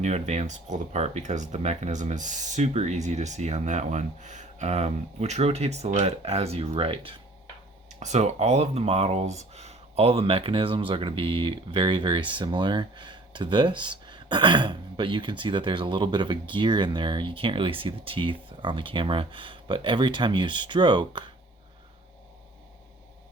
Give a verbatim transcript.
New Advanced pulled apart because the mechanism is super easy to see on that one, um, which rotates the lead as you write. So all of the models, all the mechanisms are going to be very, very similar to this, but you can see that there's a little bit of a gear in there. You can't really see the teeth on the camera, but every time you stroke,